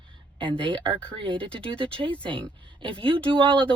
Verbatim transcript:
and they are created to do the chasing. If you do all of the